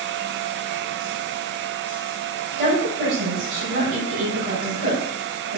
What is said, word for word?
Delicate persons should not eat the apricots cooked,